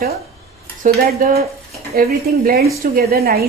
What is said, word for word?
so that the everything blends together nicely.